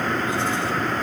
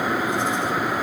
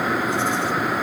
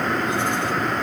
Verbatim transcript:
(no speech)